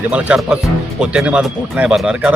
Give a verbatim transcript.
मला चार पाच पोत्याने माझं पोट नाही भरणार कारण